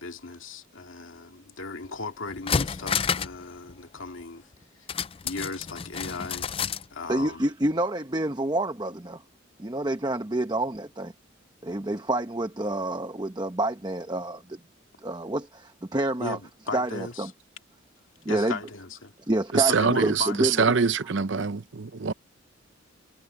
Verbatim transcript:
business. Um, they're incorporating new stuff uh, in the coming years, like A I. Um, you, you you know they bidding for Warner Brothers now. You know they trying to bid to own that thing. They they fighting with uh with uh, ByteDance. Uh, the uh, what's the Paramount yeah, Skydance? Yeah, yeah, they, Skydance. Yeah, yeah Skydance. The Saudis, the Saudis are gonna buy.